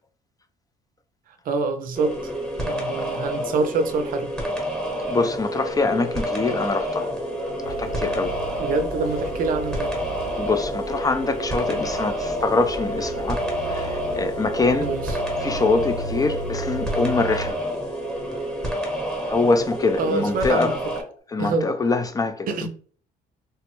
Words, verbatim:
اه بالظبط. آه، هنتصور شوية صور حلوة. بص مطروح فيها اماكن كتير انا رحتها، رحتها كتير قوي. بجد لما تحكي لي عنها كده. بص مطروح عندك شواطئ بس ما تستغربش من اسمها. آه، مكان ماشي. فيه شواطئ كتير اسمه ام الرخم، هو اسمه كده اه، أنا سمعت عنه المنطقة. على فكرة. المنطقة كلها اسمها كده.